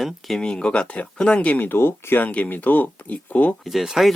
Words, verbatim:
개미인 것 같아요. 흔한 개미도 귀한 개미도 있고 이제 사회적